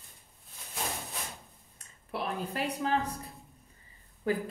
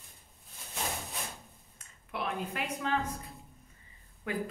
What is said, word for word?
Put on your face mask with